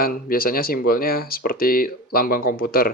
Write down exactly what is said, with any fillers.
Biasanya simbolnya seperti lambang komputer.